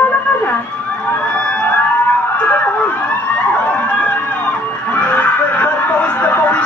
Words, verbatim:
Wala ka na. Sige, pawis na pawis